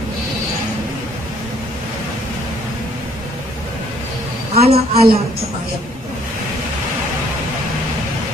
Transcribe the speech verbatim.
Alang-alang sa bayan.